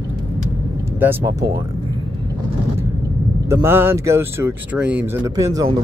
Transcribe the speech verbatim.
That's my point. The mind goes to extremes and depends on the